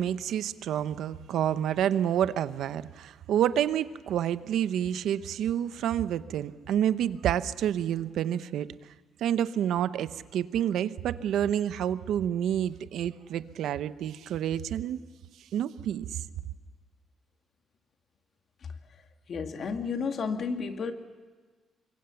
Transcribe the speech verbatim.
makes you stronger, calmer, and more aware. Over time, it quietly reshapes you from within, and maybe that's the real benefit. Kind of not escaping life, but learning how to meet it with clarity, courage, and no peace. Yes, and you know something, people